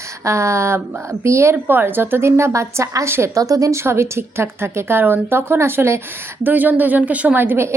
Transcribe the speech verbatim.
বিয়ের পর যতদিন না বাচ্চা আসে ততদিন সবই ঠিকঠাক থাকে, কারণ তখন আসলে দুইজন দুইজনকে সময় দিবে।